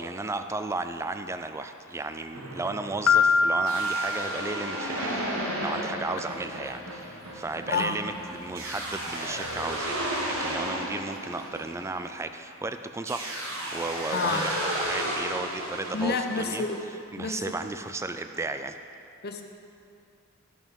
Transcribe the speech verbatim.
ان انا اطلع اللي عندي انا لوحدي. يعني لو انا موظف، لو انا عندي حاجه هيبقى ليا ليميت فيها، لو عندي حاجه عاوز اعملها يعني فهيبقى ليا ليميت محدد باللي الشركه عاوزاه. لو انا مدير ممكن اقدر ان انا اعمل حاجه وارد تكون صح وانجح حاجه كبيره واجي طريقه ابوظ الدنيا، بس يبقى عندي فرصه للابداع يعني. بس